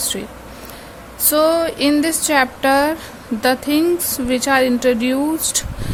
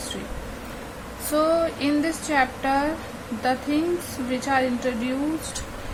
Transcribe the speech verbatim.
history. So in this chapter, the things which are introduced